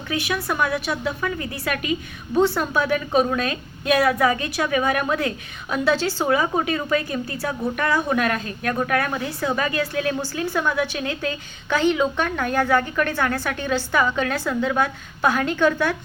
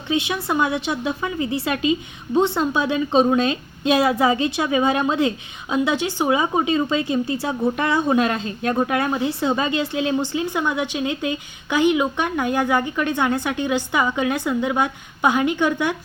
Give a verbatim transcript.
Christian समाजाच्या दफन विधीसाठी भूसंपादन करू नये. या जागेच्या व्यवहारामध्ये अंदाजे सोळा कोटी रुपये किमतीचा घोटाळा होणार आहे. या घोटाळ्यामध्ये सहभागी असलेले मुस्लिम समाजाचे नेते काही लोकांना या जागेकडे जाण्यासाठी रस्ता करण्यासंदर्भात पाहणी करतात.